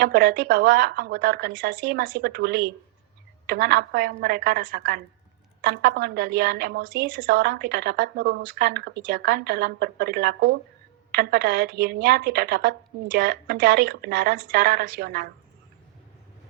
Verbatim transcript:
yang berarti bahwa anggota organisasi masih peduli dengan apa yang mereka rasakan. Tanpa pengendalian emosi, seseorang tidak dapat merumuskan kebijakan dalam berperilaku dan pada akhirnya tidak dapat menja- mencari kebenaran secara rasional.